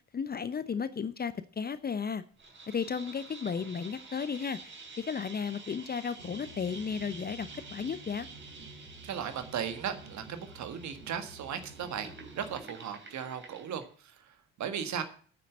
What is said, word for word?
Thỉnh thoảng á, thì mới kiểm tra thịt cá thôi à. Vậy thì trong cái thiết bị mà bạn nhắc tới đi ha, thì cái loại nào mà kiểm tra rau củ nó tiện nè, rồi dễ đọc kết quả nhất vậy? Cái loại mà tiện đó là cái bút thử Nitrate ét o ích đó bạn, rất là phù hợp cho rau củ luôn. Bởi vì sao?